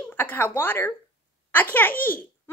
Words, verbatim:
I can have water. I can't eat.